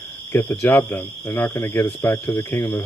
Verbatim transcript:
get the job done. They're not going to get us back to the kingdom of